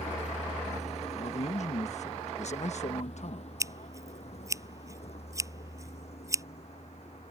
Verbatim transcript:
Now the engine is also on top.